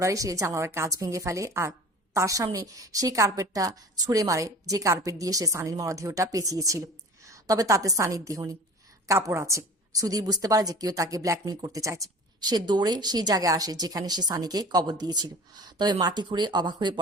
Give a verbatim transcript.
বাড়ি সে জানালার কাঁচ ভেঙে ফেলে আর তার সামনে সেই কার্পেটটা ছুঁড়ে মারে, যে কার্পেট দিয়ে সে সানির মরদেহটা পেঁচিয়েছিল। তবে তাতে সানির দেহ নেই, কাপড় আছে। সুধীর বুঝতে পারে যে কেউ তাকে ব্ল্যাকমেল করতে চাইছে। সে দৌড়ে সেই জায়গায় আসে যেখানে সে সানিকে কবর দিয়েছিল। তবে মাটি খুঁড়ে অবাক হয়ে